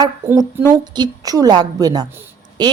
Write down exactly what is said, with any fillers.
আর কোনো কিচ্ছু লাগবে না।